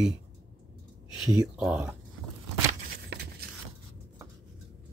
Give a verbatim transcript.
he are.